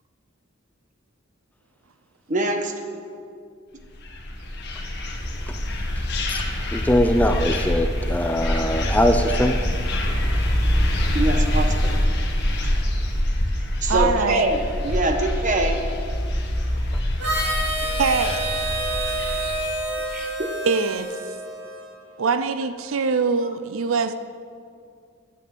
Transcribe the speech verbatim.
Next. Who's doing it now? Is it uh, Alice's turn? Yes, possible. So All right. K. Yeah, do K. K. It's one eighty-two U S